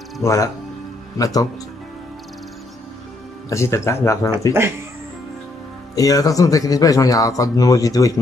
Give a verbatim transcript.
Voilà. Ma tante. Vas-y, tata, la représenter. Et attention, ne t'inquiète pas, j'en ai encore de nombreuses vidéos avec